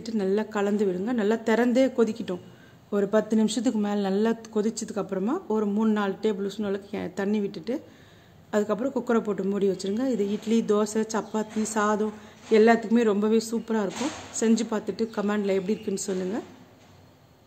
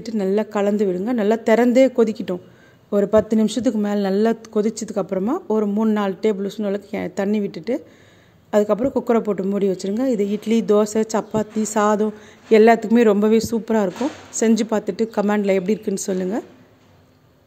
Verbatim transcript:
நல்லா கலந்து விடுங்க. நல்லா திறந்தே கொதிக்கட்டும். ஒரு பத்து நிமிஷத்துக்கு மேலே நல்லா கொதிச்சதுக்கப்புறமா ஒரு மூணு நாலு டேபிள் ஸ்பூன் அளவுக்கு தண்ணி விட்டுட்டு அதுக்கப்புறம் குக்கரை போட்டு மூடி வச்சுருங்க. இது இட்லி, தோசை, சப்பாத்தி, சாதம் எல்லாத்துக்குமே ரொம்பவே சூப்பராக இருக்கும். செஞ்சு பார்த்துட்டு கமெண்டில் எப்படி இருக்குன்னு சொல்லுங்கள்.